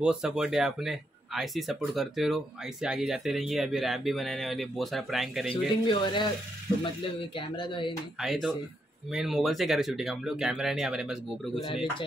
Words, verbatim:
बहुत सपोर्ट है आपने, ऐसे सपोर्ट करते रहो, ऐसे आगे जाते रहेंगे। अभी रैप भी बनाने वाले, बहुत सारा प्रैंक करेंगे, शूटिंग भी हो रहा है, तो मतलब कैमरा तो है नहीं, आए तो मेन मोबाइल से करे शूटिंग हम लोग, कैमरा नहीं हमारे पास, गोप्रो कुछ नहीं।